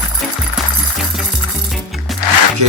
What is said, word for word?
Ok,